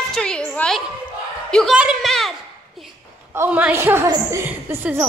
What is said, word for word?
After you, right? You got him mad. Oh my God, this is a